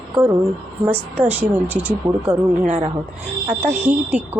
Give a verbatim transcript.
करून मस्त अशी वेलचीची पूड करून घेणार आहोत. आता ही टिकव